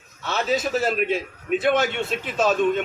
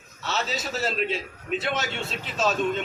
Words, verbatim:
ಆ ದೇಶದ ಜನರಿಗೆ ನಿಜವಾಗಿಯೂ ಸಿಕ್ಕಿತಾ ಅದು